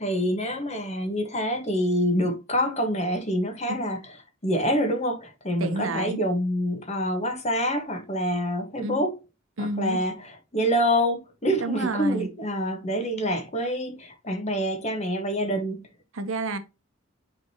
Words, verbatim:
Thì nếu mà như thế thì được có công nghệ thì nó khá Ừm. là dễ rồi, đúng hông? Thì mình Tiện có thể lợi. dùng, ờ, WhatsApp hoặc là Ừm. Facebook hoặc Ừm hứm. là Zalo nếu mà Đúng mình có rồi. việc, ờ, để liên lạc với bạn bè, cha mẹ và gia đình. Thật ra là